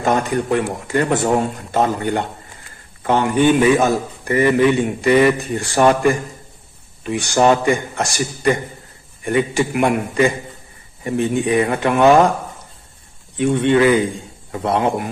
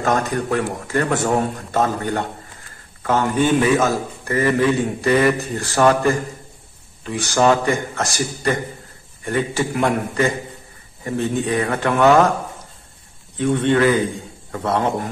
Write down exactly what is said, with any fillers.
ta thil poimo tle ba zong an ta langila kang hi mei al te mei ling te thir sa te tui sa te asit te electric man te hemi ni e nga tanga U V ray wanga om